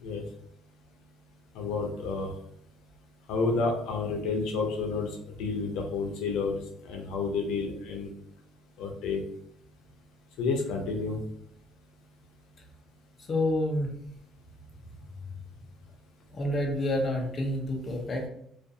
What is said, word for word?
Yes, about uh, how the uh, retail shops owners deal with the wholesalers and how they deal in or take. So just continue. So, all right, we are now entering into topic.